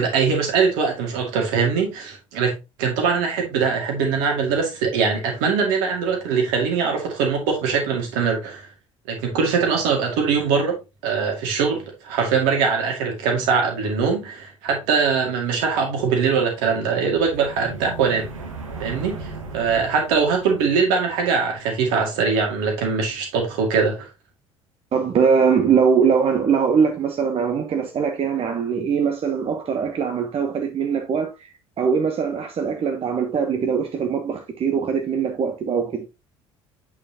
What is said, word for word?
لأ هي مسألة وقت مش أكتر فاهمني، لكن طبعًا أنا أحب ده، أحب إن أنا أعمل ده بس يعني أتمنى إن يبقى عندي الوقت اللي يخلّيني أعرف أدخل المطبخ بشكل مستمر، لكن كل الفكرة إن أصلًا بابقى طول اليوم برّه آآ في الشغل، حرفيًا بارجع على آخر كام ساعة قبل النوم، حتى م مش هالحق أطبخ بالليل ولا الكلام ده، يا دوبك بالحق أرتاح وأنام فاهمني، آآ حتى لو هاكل بالليل باعمل حاجة خفيفة على السريع، لكن مش طبخ وكده. طب آم، لو لو هن- لو هقول لك مثلا، انا ممكن اسالك يعني عن ايه مثلا اكتر اكله عملتها وخدت منك وقت، او ايه مثلا احسن اكله انت عملتها قبل كده وقفت في المطبخ كتير وخدت منك وقت بقى وكده.